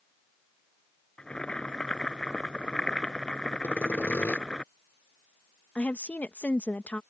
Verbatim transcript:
I have seen it since in a time